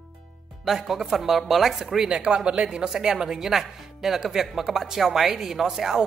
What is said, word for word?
Đây có cái phần black screen này, các bạn bật lên thì nó sẽ đen màn hình như này. Nên là cái việc mà các bạn treo máy thì nó sẽ ok